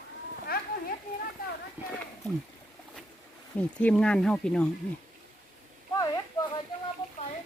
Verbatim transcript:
นี่ทีมงานเฮาพี่น้องนี่